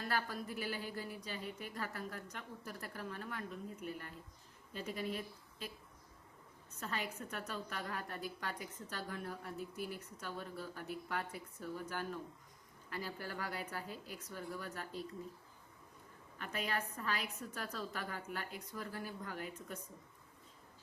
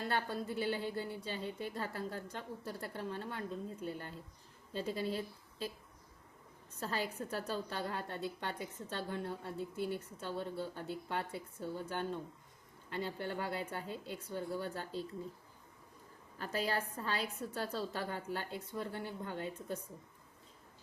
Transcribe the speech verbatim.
आपण दिलेलं हे गणित जे आहे ते घातांकांच्या उतरत्या क्रमाने मांडून घेतलेलं आहे। या ठिकाणी हे एक सहा एक्सचा चौथा घात अधिक पाच एक्सचा घन अधिक तीन एक्सचा वर्ग अधिक पाच एक्स वजा नऊ आणि आपल्याला भागायचं आहे एक्स वर्ग वजा एक ने। आता या सहा एक्सचा चौथा घातला एक्स वर्गने भागायचं कसं?